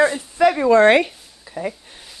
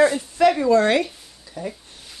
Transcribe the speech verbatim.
In February, okay,